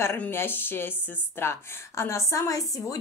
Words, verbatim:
кормящая сестра. Она самая сегодня